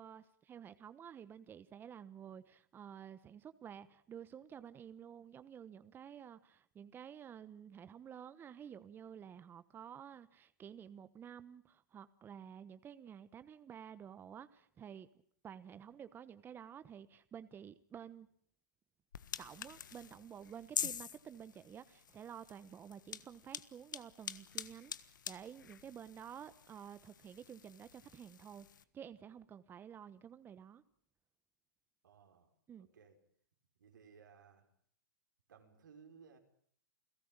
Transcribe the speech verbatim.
Ờ, theo hệ thống á, thì bên chị sẽ là người ờ, sản xuất và đưa xuống cho bên em luôn, giống như những cái ờ, những cái ờ, hệ thống lớn ha, ví dụ như là họ có kỷ niệm một năm hoặc là những cái ngày tám tháng ba đồ á, thì toàn hệ thống đều có những cái đó. Thì bên chị bên tổng á, bên tổng bộ bên cái team marketing bên chị á sẽ lo toàn bộ và chỉ phân phát xuống cho từng chi nhánh để những cái bên đó ờ, thực hiện cái chương trình đó cho khách hàng thôi, chứ em sẽ không cần phải lo những cái vấn đề đó. Ờ, Ừ. ok. Vậy thì à, tầm thứ